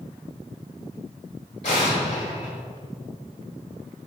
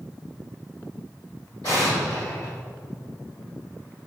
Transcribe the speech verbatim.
(no speech)